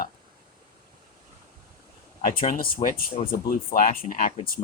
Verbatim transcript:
I turned the switch. There was a blue flash and Acrid smoke.